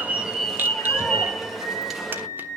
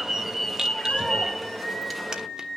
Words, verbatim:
(no speech)